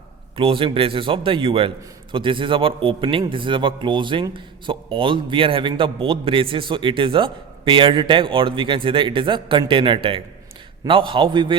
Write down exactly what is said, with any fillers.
closing braces of the U L. So this is our opening, this is our closing. So all we are having the both braces, so it is a paired tag, or we can say that it is a container tag. Now how we will